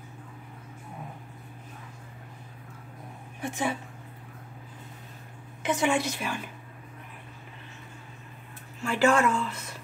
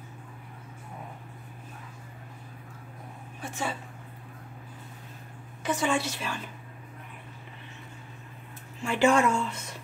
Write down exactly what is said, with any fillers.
What's up? Guess what I just found? My dawdles.